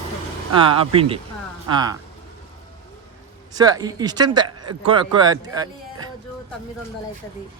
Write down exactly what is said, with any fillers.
పిండి సో ఇష్టంత తొమ్మిది వందలు అవుతుంది